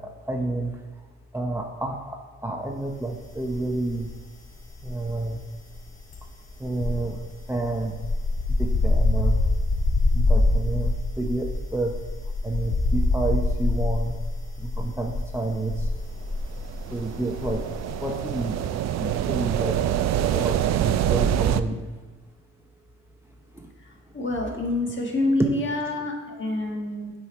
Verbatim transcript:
I mean, uh, I, I'm not like a really uh, uh, fan, big fan of documentary videos, but I mean, if I see one from time to time, it's pretty good. Like, what do you think that Well, in social media, and